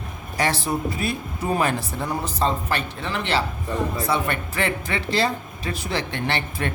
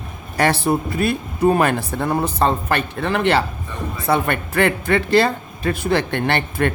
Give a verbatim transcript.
S ও three two minus, এটার নাম হলো সালফাইড, এটার নাম কি সালফাইড। ট্রেড ট্রেড কে ট্রেড শুধু একটাই নাইট্রেট।